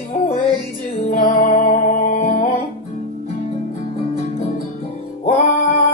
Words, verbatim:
way too long.